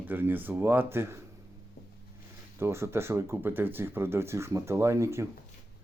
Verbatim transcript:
модернізувати. Тому що те, що ви купите в цих продавців шматолайників,